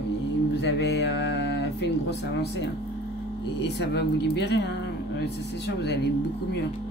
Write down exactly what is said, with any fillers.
Vous avez euh, fait une grosse avancée. Hein. Et, et ça va vous libérer. Hein. Ça, c'est sûr, vous allez beaucoup mieux.